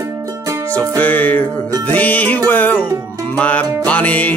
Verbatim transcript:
So fare thee well, my bonny